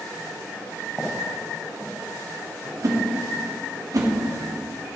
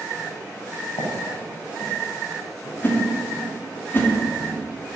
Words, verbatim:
(no speech)